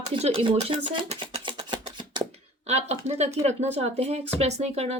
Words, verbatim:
आपके जो इमोशंस हैं आप अपने तक ही रखना चाहते हैं, एक्सप्रेस नहीं करना